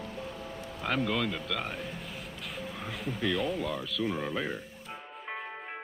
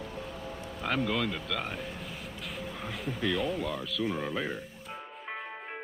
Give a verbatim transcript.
I'm going to die. We all are, sooner or later.